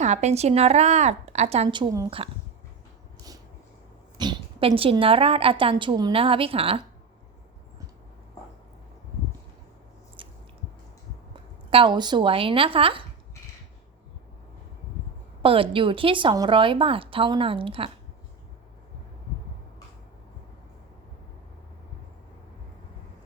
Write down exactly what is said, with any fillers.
ค่ะเป็นชินราชอาจารย์ชุมค่ะเป็นชินราชอาจารย์ชุมนะคะพี่ขาเก่าสวยนะคะเปิดอยู่ที่สองร้อยบาทเท่านั้นค่ะ